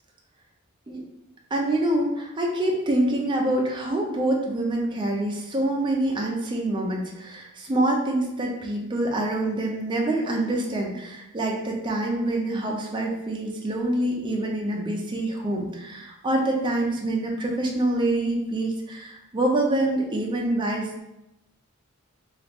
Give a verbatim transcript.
And you know, I keep thinking about how both women carry so many unseen moments, small things that people around them never understand, like the time when a housewife feels lonely even in a busy home, or the times when a professional lady feels overwhelmed even while